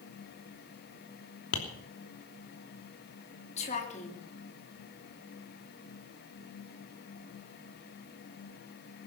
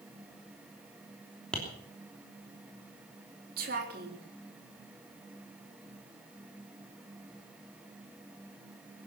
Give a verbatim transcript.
Tracking.